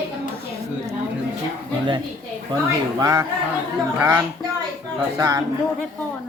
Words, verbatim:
นี่เลยคนหิวมากินทานข้าวสาร